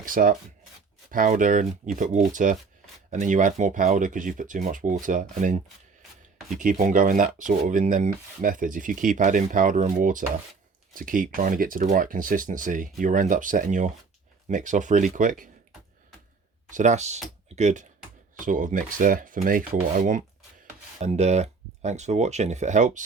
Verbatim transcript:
mix up powder and you put water, and then you add more powder because you put too much water, and then you keep on going that sort of in them methods. If you keep adding powder and water to keep trying to get to the right consistency, you'll end up setting your mix off really quick. So that's a good sort of mix there for me for what I want. And uh, thanks for watching. If it helps,